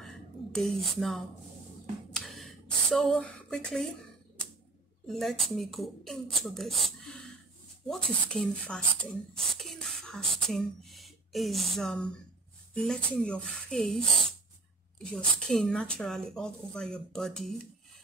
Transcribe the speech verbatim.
days now. So quickly, let me go into this. What is skin fasting? Skin fasting is um, letting your face, your skin naturally all over your body